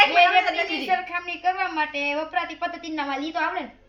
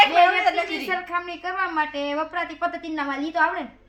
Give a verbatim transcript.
સરખામણી કરવા માટે વપરાતી પદ્ધતિના વાલી તો આવડે ને.